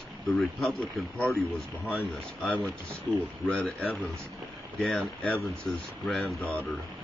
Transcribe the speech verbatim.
The Republican Party was behind this. I went to school with Greta Evans, Dan Evans's granddaughter.